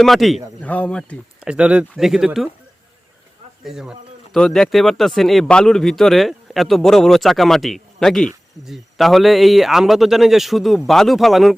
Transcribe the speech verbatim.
মাটি হ্যাঁ মাটি আচ্ছা তাহলে দেখি তো একটু এই যে মাটি তো দেখতে পারতেছেন এই বালুর ভিতরে এত বড় বড় চাকা মাটি নাকি জি তাহলে এই আমরা তো জানি যে শুধু বালু ফালানোর